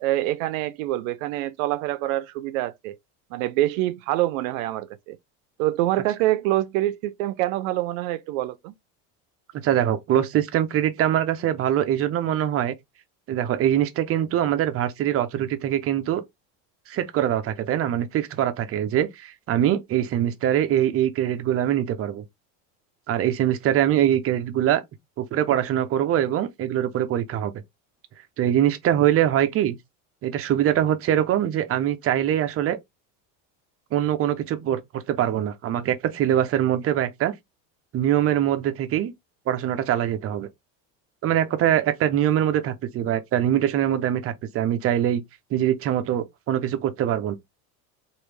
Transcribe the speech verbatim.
আহ, এখানে কি বলবো, এখানে চলাফেরা করার সুবিধা আছে, মানে বেশি ভালো মনে হয় আমার কাছে। তো তোমার আচ্ছা কাছে ক্লোজ ক্রেডিট সিস্টেম কেন ভালো মনে হয় একটু বলো তো। আচ্ছা, দেখো ক্লোজ সিস্টেম ক্রেডিটটা আমার কাছে ভালো এই জন্য মনে হয় যে দেখো এই জিনিসটা কিন্তু আমাদের ভার্সিটির অথরিটি থেকে কিন্তু সেট করে দেওয়া থাকে, তাই না? মানে ফিক্সড করা থাকে যে আমি এই সেমিস্টারে এই এই ক্রেডিট গুলো আমি নিতে পারবো, আর এই সেমিস্টারে আমি এই এই ক্রেডিট গুলা উপরে পড়াশোনা করব এবং এগুলোর উপরে পরীক্ষা হবে। তো এই জিনিসটা হইলে হয় কি, এটা সুবিধাটা হচ্ছে এরকম যে আমি চাইলেই আসলে অন্য কোনো কিছু পড়- পড়তে পারবো না, আমাকে একটা সিলেবাসের মধ্যে বা একটা নিয়মের মধ্যে থেকেই পড়াশোনাটা চালিয়ে যেতে হবে। তো মানে এক কথায় একটা নিয়মের মধ্যে থাকতেছি বা একটা লিমিটেশনের মধ্যে আমি থাকতেছি, আমি চাইলেই নিজের ইচ্ছা মতো কোনো কিছু করতে পারবো না।